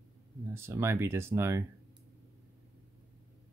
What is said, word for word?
So maybe there's no